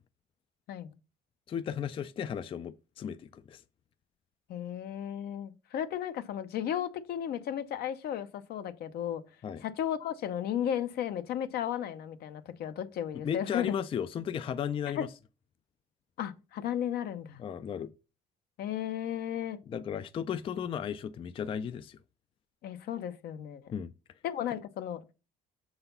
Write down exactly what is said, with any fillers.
はい。そういった話をして話をも詰めていくんです。へえ。それってなんかその事業的にめちゃめちゃ相性良さそうだけど、はい。社長としての人間性めちゃめちゃ合わないなみたいな時はどっちを優先めっちゃあするんですか？ りますよ。その時破談になります。あ、破談になるんだ。ああ、なる。ええ。だから人と人との相性ってめっちゃ大事ですよ。え、そうですよね。うん。でもなんかその、